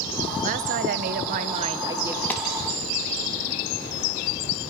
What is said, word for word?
Last night I made up my mind I'd give